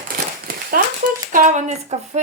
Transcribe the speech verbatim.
Там сачка вони з кафе.